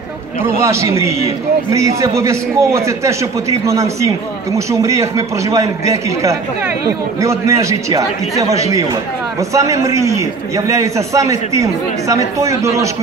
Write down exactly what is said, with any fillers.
Про ваші мрії. Мрії – це обов'язково, це те, що потрібно нам всім, тому що в мріях ми проживаємо декілька, не одне життя, і це важливо. Бо саме мрії являються саме тим, саме тою дорожкою,